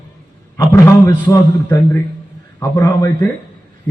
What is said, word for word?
అబ్రహాము విశ్వాసులకు తండ్రి. అబ్రహాం అయితే